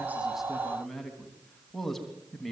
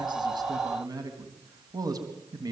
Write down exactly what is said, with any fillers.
automatically. Well, it's, it